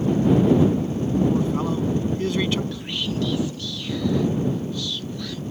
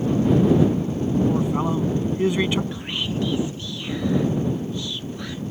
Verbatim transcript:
Poor fellow. His return.